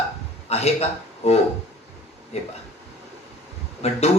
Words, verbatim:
आहे का? हो. हे पहा, डू